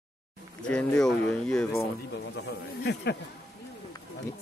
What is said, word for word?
兼六元叶枫。你